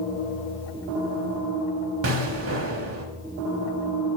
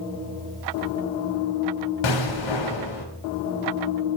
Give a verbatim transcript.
(no speech)